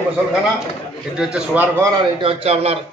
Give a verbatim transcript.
গোসলখানা, এটি হচ্ছে শোয়ার ঘর, আর এটা হচ্ছে আপনার